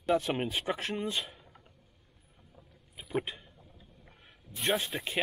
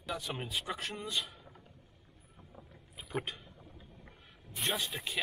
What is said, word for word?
Got some instructions to put just a cap